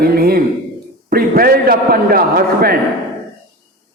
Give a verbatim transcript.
in him prevailed upon the husband